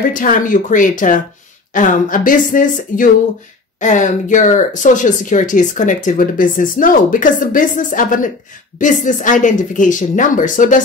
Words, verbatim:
Every time you create a, um, a business, you um, your social security is connected with the business. No, because the business have a business identification number. So it doesn't